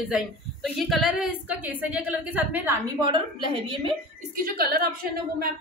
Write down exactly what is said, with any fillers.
Design. तो ये colour है इसका केसरिया कलर के साथ में रानी बॉर्डर लहरिये में। इसकी जो कलर ऑप्शन है वो मैं